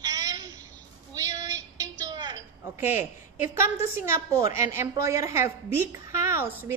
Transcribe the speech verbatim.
I'm willing to learn. Okay. If come to Singapore, an employer have big house with